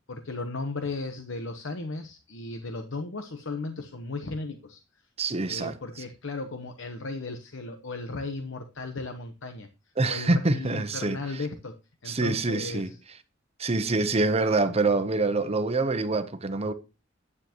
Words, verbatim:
porque los nombres de los animes y de los donguas usualmente son muy genéricos. Sí, eh, exacto. Porque es claro, como el rey del cielo, o el rey inmortal de la montaña, o el rey Sí, infernal de esto. sí, sí, sí. Entonces, Sí, sí, sí, es verdad, pero mira, lo, lo voy a averiguar porque no me,